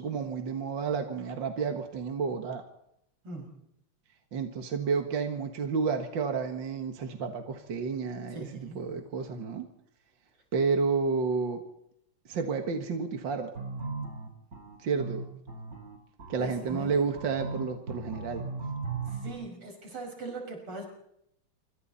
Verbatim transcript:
como muy de moda la comida rápida costeña en Bogotá. Mm. Entonces veo que hay muchos lugares que ahora venden salchipapa costeña y Sí, ese sí. tipo de cosas, ¿no? Pero se puede pedir sin butifarra, ¿cierto? Que a la gente no le Pues gusta por lo, por lo general. sí, es que ¿sabes qué es lo que pasa?